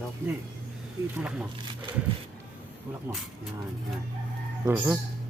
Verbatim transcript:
Hindi, itulak mo. Tulak mo. Yan, yan. Uh-huh.